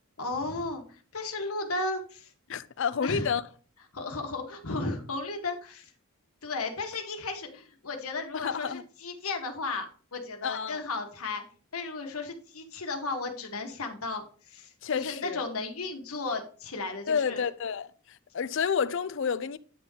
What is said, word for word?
哦，但是路灯，呃，红绿灯。红红红红绿灯，对。但是一开始我觉得，如果说是基建的话，我觉得更嗯，好猜。但如果说是机器的话，我只能想到，就确是那种实，能运作起来的，就对对是对，呃，所以我中途有跟你